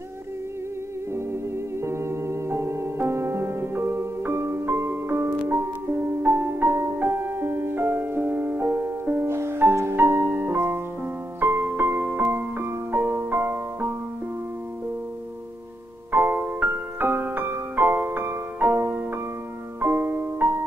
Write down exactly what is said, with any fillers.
(no speech)